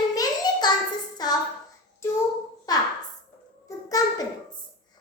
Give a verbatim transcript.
mainly consists of two parts, the components.